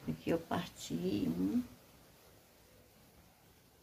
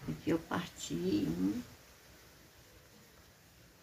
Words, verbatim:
Aqui eu parti um.